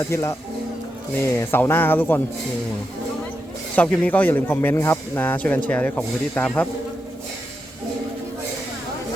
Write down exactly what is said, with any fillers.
อาทิตย์แล้วนี่เสาร์หน้าครับทุกคนชอบคลิปนี้ก็อย่าลืมคอมเมนต์ครับนะช่วยกันแชร์ด้วยขอบคุณที่ติดตามครับ